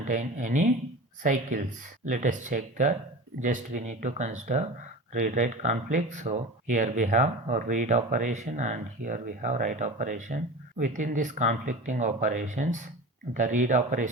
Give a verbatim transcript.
contain any cycles. Let us check that. Just we need to consider read-write conflict. So here we have our read operation and here we have write operation. Within this conflicting operations, the read operation